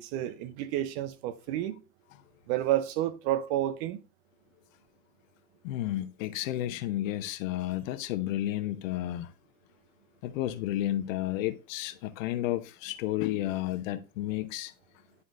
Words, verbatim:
its uh, implications for free well was so thought provoking. Hmm, exhalation, yes, uh, that's a brilliant. Uh, that was brilliant. Uh, it's a kind of story uh, that makes